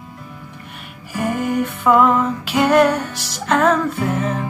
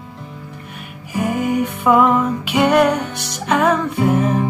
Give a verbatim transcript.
A fond kiss and then